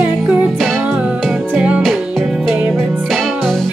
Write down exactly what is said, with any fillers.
Echo Dawn, tell me your favorite song.